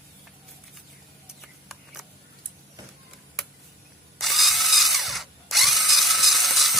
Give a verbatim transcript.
(no speech)